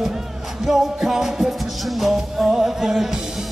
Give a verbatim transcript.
No competition, no other.